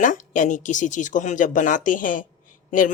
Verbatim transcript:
ना, यानी किसी चीज़ को हम जब बनाते हैं,